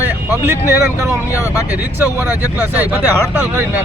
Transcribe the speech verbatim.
પબ્લિકને હેરાન કરવામાં નહીં આવે. બાકી રિક્ષા વાળા જેટલા છે બધા હડતાલ કરી નાખે.